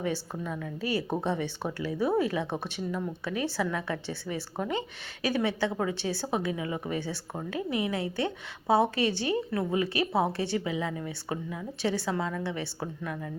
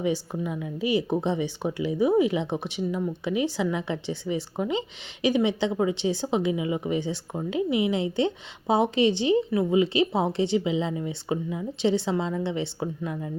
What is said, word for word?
వేసుకున్నానండి, ఎక్కువగా వేసుకోవట్లేదు. ఇలాగ ఒక చిన్న ముక్కని సన్నగా కట్ చేసి వేసుకొని ఇది మెత్తగా పొడి చేసి ఒక గిన్నెలోకి వేసేసుకోండి. నేనైతే పావు కేజీ నువ్వులకి పావు కేజీ బెల్లాన్ని వేసుకుంటున్నాను, చెరి సమానంగా వేసుకుంటున్నానండి.